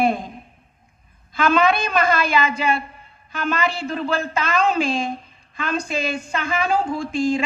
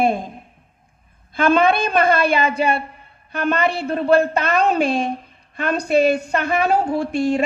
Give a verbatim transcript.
हमारे महायाजक हमारी दुर्बलताओं में हमसे सहानुभूति